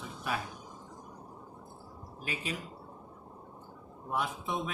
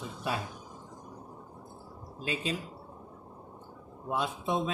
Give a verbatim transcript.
सकता है, लेकिन वास्तव में